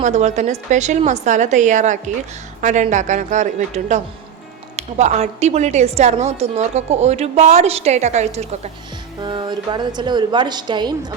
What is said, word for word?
അതുപോലെ തന്നെ സ്പെഷ്യൽ മസാല തയ്യാറാക്കി അട ഉണ്ടാക്കാനൊക്കെ അറി പറ്റും കേട്ടോ. അപ്പോൾ അടിപൊളി ടേസ്റ്റായിരുന്നു. തിന്നവർക്കൊക്കെ ഒരുപാട് ഇഷ്ടമായിട്ടാണ് കഴിച്ചവർക്കൊക്കെ ഒരുപാടെന്ന് വെച്ചാൽ ഒരുപാട് ഇഷ്ടമായി.